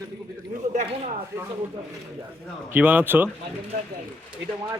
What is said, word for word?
কি বানাচ্ছ? এটা বানাচ্ছি